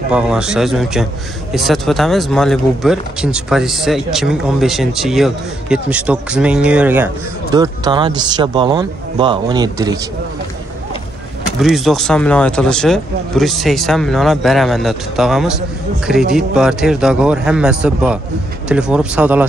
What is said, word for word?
bog'lashingiz mumkin. Eslatib o'tamiz, Malibu bir ikkinchi pozitsiya ikki ming o'n beshinchi yil yetmish to'qqiz mingga yurgan to'rt dona diska balon bor, o'n yettilik. bir yuz to'qson million aytilishi, bir yuz sakson million beramanda tutdag'amiz. Kredit, barter, dogovor hammasi bor. Telefon urib savdolashingiz